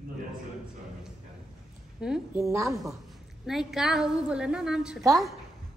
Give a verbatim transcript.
ये नाम हो नहीं का हो बोला ना नाम छोटा